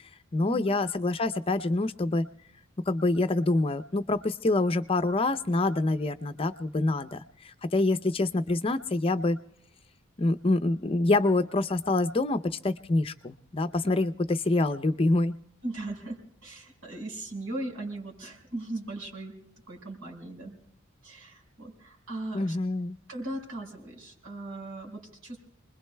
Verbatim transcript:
Но я соглашаюсь, опять же, ну, чтобы, ну, как бы, я так думаю, ну, пропустила уже пару раз, надо, наверное, да, как бы надо. Хотя, если честно признаться, я бы, м, м, м, я бы вот просто осталась дома почитать книжку, да, посмотреть какой-то сериал любимый. Да, э, с семьей, а не вот с большой такой компанией, да. Вот. А ш Мгм. Когда отказываешь, а, вот это чувство